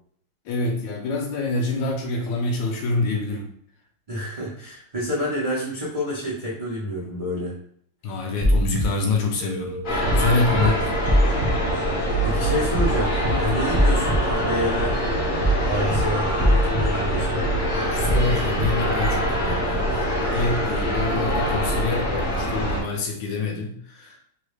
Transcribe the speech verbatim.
Evet yani biraz da enerjimi daha çok yakalamaya çalışıyorum diyebilirim. Mesela ben enerjim yüksek olan da şey tekno dinliyorum böyle. Aa, evet o müzik tarzını da çok seviyorum. Güzel yapımlar. Peki şey soracağım. E, ne dinliyorsun? Hande Yener, Hadise, kimlerden başka? Güzel örnekleri ben çok dinliyorum. Bir de e, Leonardo konseri olmuştu. Ona maalesef gidemedim.